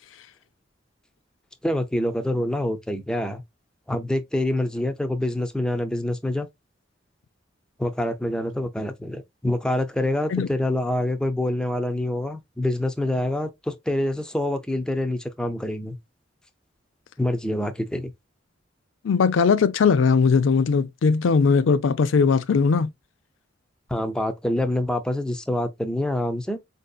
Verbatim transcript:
अरे वकीलों का तो रोला होता ही क्या है। अब देख तेरी मर्जी है, तेरे को बिजनेस में जाना है बिजनेस में जा, वकालत में जाना है तो वकालत में जा। वकालत करेगा तो तेरे अला- आगे कोई बोलने वाला नहीं होगा। बिजनेस में जाएगा तो तेरे जैसे सौ वकील तेरे नीचे काम करेंगे। मर्जी है बाकी तेरी। वकालत अच्छा लग रहा है मुझे तो, मतलब देखता हूँ मैं, एक बार पापा से भी बात कर लूँ ना। हाँ बात कर ले अपने पापा से, जिससे बात करनी है आराम से।